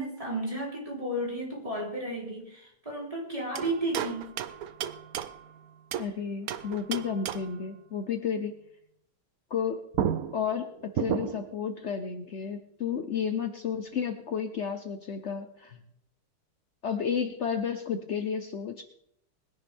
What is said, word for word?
समझा कि तू बोल रही है तू कॉल पे रहेगी, पर उन पर क्या बीतेगी। अरे वो भी समझेंगे, वो भी तेरे को और अच्छे से सपोर्ट करेंगे। तू ये मत सोच कि अब कोई क्या सोचेगा। अब एक बार बस खुद के लिए सोच।